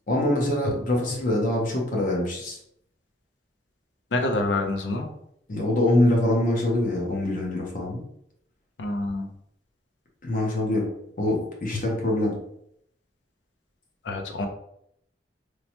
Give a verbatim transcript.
Ama mesela Rafa Silva'ya da abi çok para vermişiz. Ne kadar verdiniz ona? Ya o da on lira falan maaş alıyor ya. On milyon euro falan. Hmm, Maaş alıyor. O işler problem. evet,